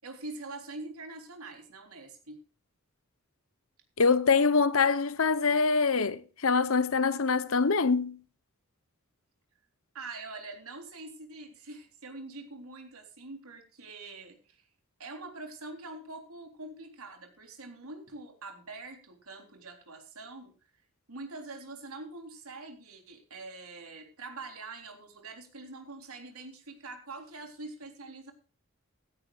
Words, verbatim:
Eu fiz Relações Internacionais na Unesp. Eu tenho vontade de fazer relações internacionais também. Ah, olha, não sei se, se, se eu indico muito assim, porque é uma profissão que é um pouco complicada, por ser muito aberto o campo de atuação. Muitas vezes você não consegue é, trabalhar em alguns lugares porque eles não conseguem identificar qual que é a sua especialização.